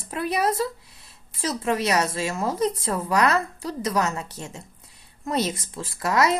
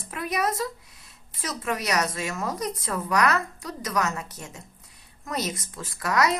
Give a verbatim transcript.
пров'язу. Цю пров'язуємо лицьова, тут два накиди. Ми їх спускаємо.